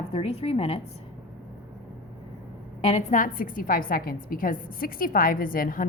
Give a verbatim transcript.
thirty-three minutes. And it's not sixty-five seconds because sixty-five is in one